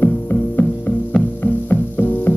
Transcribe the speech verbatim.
(no speech)